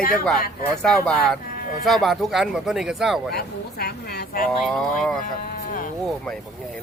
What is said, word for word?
จักบาทขอเศร้าบาทเศร้าบาททุกอันหมดตัวนี้ก็เศร้าบ่เนี่ยหมูสามหาสามใหม่น้อยครับโอ้ใหม่บักใหญ่